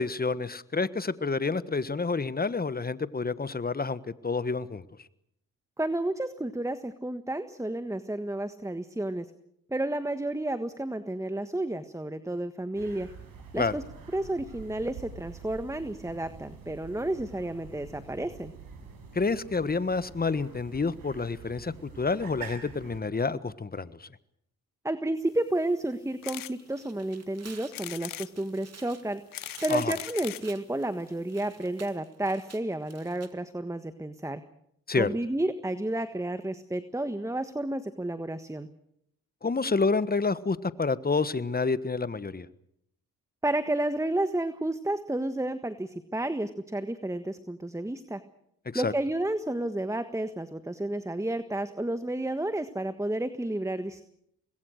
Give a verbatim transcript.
tradiciones, ¿crees que se perderían las tradiciones originales o la gente podría conservarlas aunque todos vivan juntos? Cuando muchas culturas se juntan, suelen nacer nuevas tradiciones, pero la mayoría busca mantener las suyas, sobre todo en familia. Las Claro. costumbres originales se transforman y se adaptan, pero no necesariamente desaparecen. ¿Crees que habría más malentendidos por las diferencias culturales o la gente terminaría acostumbrándose? Al principio pueden surgir conflictos o malentendidos cuando las costumbres chocan, pero ya Ajá, con el tiempo la mayoría aprende a adaptarse y a valorar otras formas de pensar. cierto. Convivir ayuda a crear respeto y nuevas formas de colaboración. ¿Cómo se logran reglas justas para todos si nadie tiene la mayoría? Para que las reglas sean justas, todos deben participar y escuchar diferentes puntos de vista. Lo que Exacto. ayudan son los debates, las votaciones abiertas o los mediadores para poder equilibrar dis-